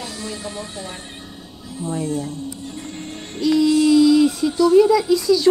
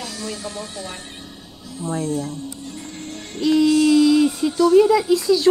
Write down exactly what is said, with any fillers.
Muy incómodo jugar. Muy bien. Y si tuviera, y si yo